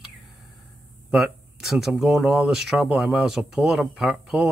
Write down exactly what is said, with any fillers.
But since I'm going to all this trouble, I might as well pull it apart, pull